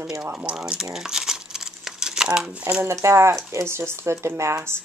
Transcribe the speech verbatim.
There's going to be a lot more on here. Um, and then the back is just the damask